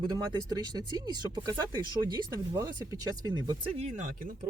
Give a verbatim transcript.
буде мати історичну цінність, щоб показати, що дійсно відбувалося під час війни. Бо це війна, кіно про